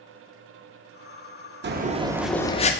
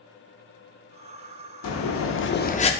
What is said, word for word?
(no speech)